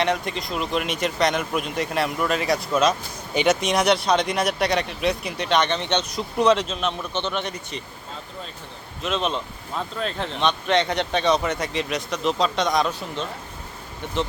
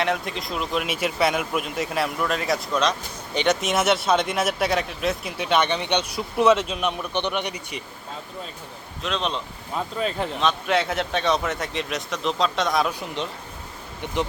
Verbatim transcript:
Panel থেকে শুরু করে নিচের প্যানেল পর্যন্ত এখানে এমব্রয়ডারি কাজ করা। এটা তিন হাজার সাড়ে তিন হাজার টাকার একটা ড্রেস, কিন্তু এটা আগামীকাল শুক্রবারের জন্য আমরা কত টাকা দিচ্ছি? মাত্র এক হাজার। জোরে বলো। মাত্র এক হাজার। মাত্র এক হাজার টাকা অফারে থাকবে এই ড্রেসটা। দোপাট্টা আরও সুন্দর।